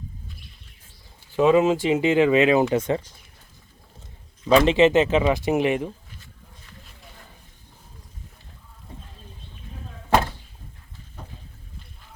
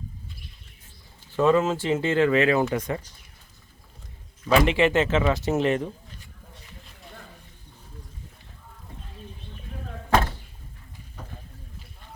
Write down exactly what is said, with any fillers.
Showroom నుంచి interior వేరే ఉంటుంది సార్. బండికి అయితే ఎక్కడ రస్టింగ్ లేదు.